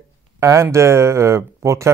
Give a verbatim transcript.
and uh, uh, what kind